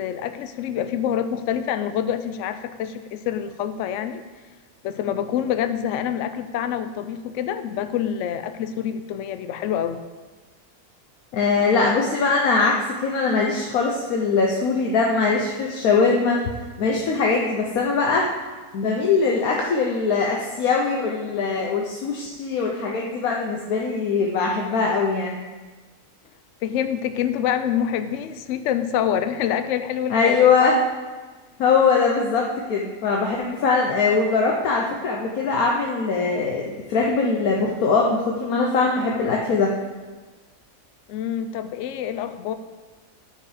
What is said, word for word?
الأكل السوري بيبقى فيه بهارات مختلفة، أنا لغاية دلوقتي مش عارفة أكتشف إيه سر الخلطة يعني، بس لما بكون بجد زهقانة من الأكل بتاعنا والطبيخ وكده باكل أكل سوري بالتومية بيبقى حلو قوي. آه لا بصي بقى، انا عكس كده، انا ماليش خالص في السوري ده، ماليش في الشاورما، ماليش في الحاجات دي. بس انا بقى بميل للاكل الاسيوي وال- والسوشي والحاجات دي بقى، بالنسبه لي بحبها قوي يعني. فهمتك، انتوا بقى من محبين سويت اند صور الأكل الحلو الحادق. ايوه، هو ده بالظبط كده، فبحب فعلا. آه، وجربت على فكره قبل كده اعمل آه، فراخ بالبرتقال، من كتر ما انا فعلا بحب الاكل ده. امم طب ايه الأخبار؟